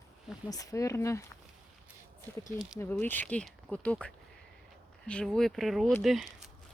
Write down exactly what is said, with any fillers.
атмосферно. Це такий невеличкий куток живої природи.